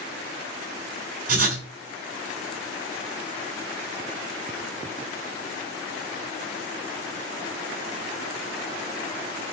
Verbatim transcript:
(no speech)